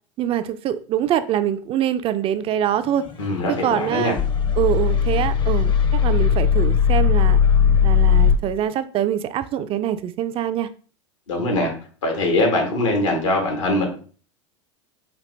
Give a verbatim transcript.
Nhưng mà thực sự đúng thật là mình cũng nên cần đến cái đó thôi. Ừm, nói Chứ chuyện còn bạn đấy á nha. ừ, ừ, thế á? Ừ, chắc là mình phải thử xem là là là thời gian sắp tới mình sẽ áp dụng cái này thử xem sao nha. Đúng rồi nè. Vậy thì á, bạn cũng nên dành cho bản thân mình